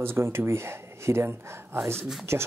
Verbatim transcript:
was going to be hidden. Uh, it's just